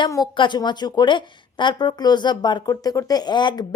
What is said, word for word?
মুখ কাচুমাচু করে তারপর ক্লোজ আপ বার করতে করতে এক